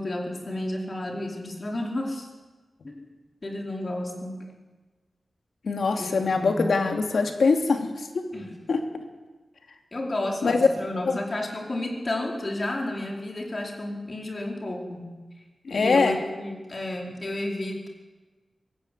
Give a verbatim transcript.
Portugal, eles também já falaram isso de estrogonofe. Eles não gostam. Nossa, minha boca dá água só de pensar. Eu gosto Mas de eu, estrogonofe, só que eu acho que eu comi tanto já na minha vida que eu acho que eu enjoei um pouco. E eu, é, é, eu evito.